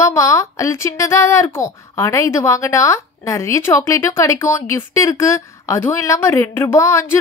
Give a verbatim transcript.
ஆமா அதுல சின்னதா தான் இருக்கும். ஆனா இது வாங்கினா நிறைய சாக்லேட்டும் கிடைக்கும், கிஃப்ட் இருக்கு. அதுவும் இல்லாம ரெண்டு ரூபாய் அஞ்சு